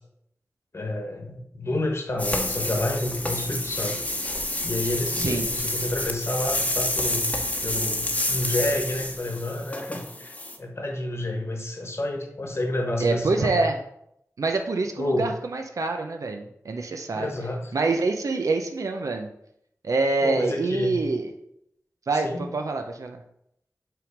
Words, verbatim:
É, do onde está onde? São Jaline do Espírito Santo. E aí ele, Sim. se você atravessar lá, passa pelo, pelo um jegue, né, que tá levando, né? É tadinho o jegue, mas é só ele que consegue levar as É, pessoas pois lá. é. Mas é por isso que o lugar fica mais caro, né, velho? É necessário. Exato. Mas é isso aí, é isso mesmo, velho. Bom, mas É, aqui, e. Vai, pode sim. falar, pode falar.